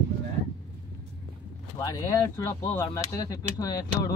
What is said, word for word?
వాడు ఏ చూడపో వాడు మెత్తగా చెప్పేసి ఎట్లా